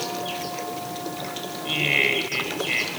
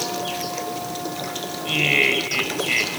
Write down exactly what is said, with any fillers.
(no speech)